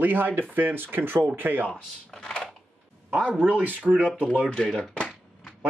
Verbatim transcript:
Lehigh Defense controlled chaos. I really screwed up the load data.